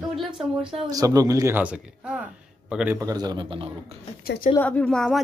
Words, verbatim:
तो मतलब समोसा सब लोग मिल के खा सके। हाँ। पकड़ ये पकड़ जरा मैं बनाऊँ रुक। अच्छा चलो अभी मामा